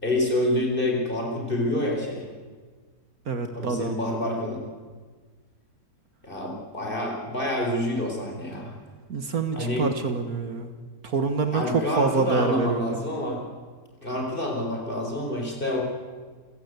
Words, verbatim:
Ace öldüğünde Harp'ı dövüyor ya şey. Evet, Adamın tabii. barbar kadın. Ya baya baya üzücüydü o sahne ya. İnsanın içi Hani parçalanıyor ya. Torunlarına yani çok Garp'ı fazla da değer anlamak veriyor. lazım ama Garp'ı da anlamak lazım ama işte o